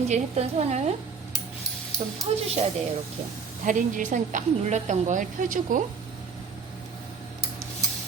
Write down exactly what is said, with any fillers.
다림질 했던 선을 좀 펴주셔야 돼요. 이렇게 다림질 선이 딱 눌렀던 걸 펴주고